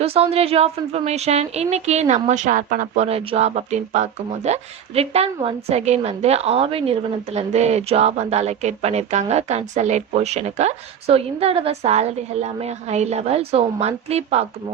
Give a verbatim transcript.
So Soundarya job information இன்றைக்கி நம்ம share பண்ண போகிற ஜாப் அப்படின்னு பார்க்கும்போது ரிட்டர்ன் ஒன்ஸ் அகெயின் வந்து ஆவி நிறுவனத்துலேருந்து ஜாப் வந்து அலோகேட் பண்ணியிருக்காங்க கன்சல்டேட் பொசிஷனுக்கு. ஸோ இந்த தடவை சேலரி எல்லாமே ஹை லெவல். ஸோ மந்த்லி பார்க்கும்போது